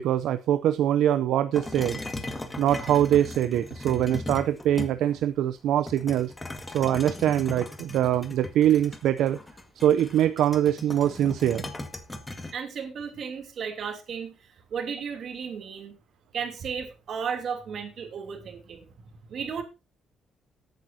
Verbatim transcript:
because I focus only on what they said, not how they said it. So when I started paying attention to the small signals, so I understand like the the feelings better. So it made conversation more sincere. And simple things like asking, "What did you really mean?" can save hours of mental overthinking. We don't